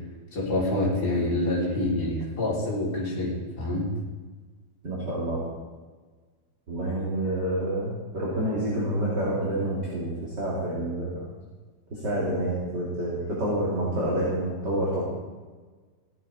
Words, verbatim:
جرافات يعني للحين يعني فاصل وكل شيء، فهمت؟ ما شاء الله. والله يعني آه، ربنا يزيد منك يا رب دايما في في سعة في ال- تساعد ان هي ت- ت- تطور المنطقة دايما وتطور